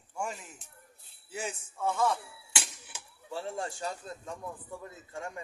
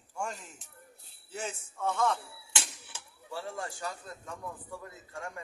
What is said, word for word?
Honey. Yes. Aha. Vanilla, chocolate, lemon, strawberry, caramel.